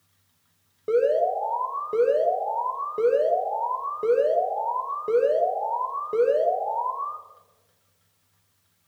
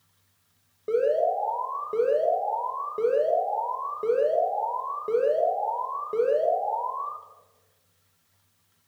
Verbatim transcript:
(no speech)